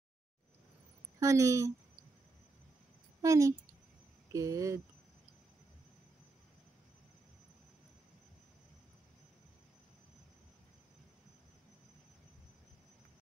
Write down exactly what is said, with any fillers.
Holly. Holly. Good.